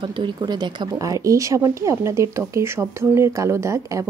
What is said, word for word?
তৈরি করে দেখাবো। আর এই সাবানটি আপনাদের ত্বকের সব ধরনের কালো দাগ এবং